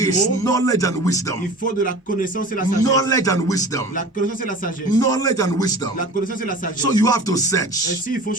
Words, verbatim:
is knowledge and wisdom. Il faut de la connaissance et la sagesse. Knowledge and wisdom. La connaissance et la sagesse. Knowledge and wisdom. La connaissance et la sagesse. So you have to search. Ainsi, il faut